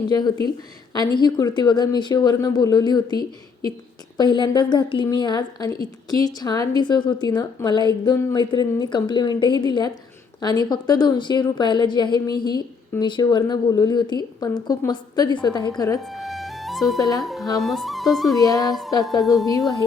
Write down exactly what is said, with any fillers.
Enjoy होतील. आणि ही कुर्ती बघा मिशोवरनं बोलवली होती, इत पहिल्यांदाच घातली मी आज आणि इतकी छान दिसत होती ना. मला एक दोन मैत्रिणींनी कम्प्लिमेंटही दिल्यात. आणि फक्त दोनशे रुपयाला जी आहे मी ही मिशोवरनं बोलवली होती, पण खूप मस्त दिसत आहे खरंच. सो चला, हा मस्त सूर्यास्ताचा जो व्ह्यू आहे